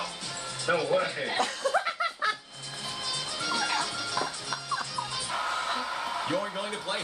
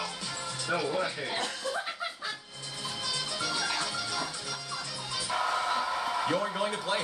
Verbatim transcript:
No way. You're going to play